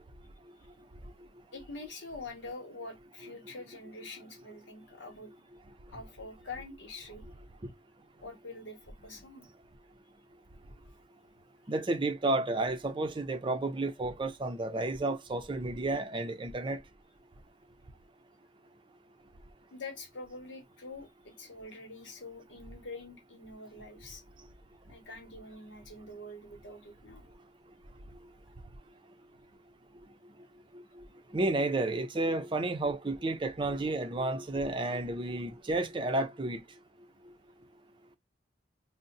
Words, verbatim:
It makes you wonder what future generations will think about of our current history. What will they focus on? That's a deep thought. I suppose they probably focus on the rise of social media and internet. That's probably true. It's already so ingrained in our lives. I can't even imagine the world without it now. Me neither. It's uh, funny how quickly technology advanced and we just adapt to it.